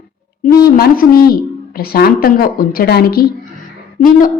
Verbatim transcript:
నీ మనసుని ప్రశాంతంగా ఉంచడానికి, నిన్ను